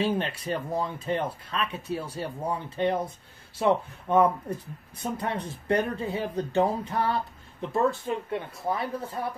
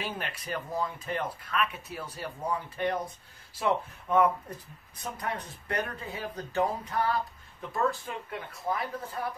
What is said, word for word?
Ringnecks have long tails. Cockatiels have long tails. So um, it's, sometimes it's better to have the dome top. The bird's still going to climb to the top of